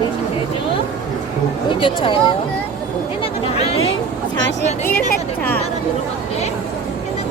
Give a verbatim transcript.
몇 개 차예요? 사십일 회차.